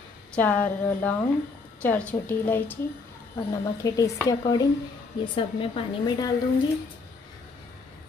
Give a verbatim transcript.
चार लौंग, चार छोटी इलायची और नमक है टेस्ट के अकॉर्डिंग। ये सब मैं पानी में डाल दूँगी।